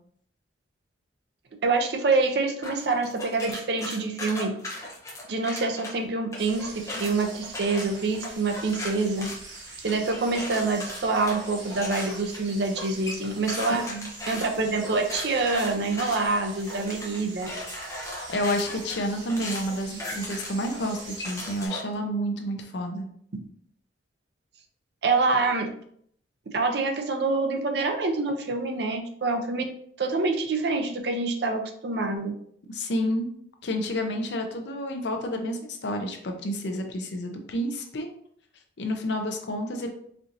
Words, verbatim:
Eu acho que foi aí que eles começaram essa pegada diferente de filme, de não ser só sempre um príncipe e uma princesa, um príncipe e uma princesa. E daí foi começando a destoar um pouco da vibe dos filmes da Disney, assim. Começou a entrar, por exemplo, a Tiana, Enrolados, a Merida. Eu acho que a Tiana também é uma das princesas que eu mais gosto da Disney. Eu acho ela muito, muito foda. Ela, ela tem a questão do, do empoderamento no filme, né? Tipo, é um filme totalmente diferente do que a gente estava acostumado. Sim, que antigamente era tudo em volta da mesma história. Tipo, a princesa precisa do príncipe e no final das contas ele